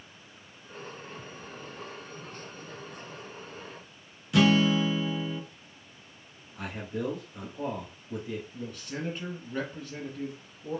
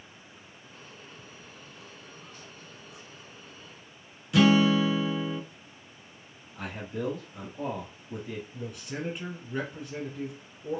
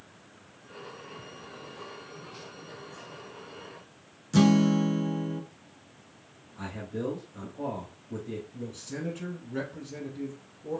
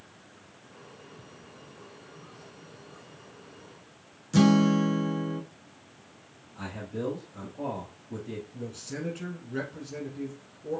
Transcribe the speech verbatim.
I have built, I'm awe with the... No senator, representative, or